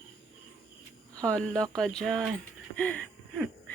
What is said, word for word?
Hala ka dyan.